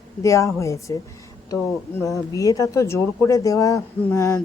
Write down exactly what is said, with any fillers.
দেওয়া হয়েছে। তো বিয়েটা তো জোর করে দেওয়া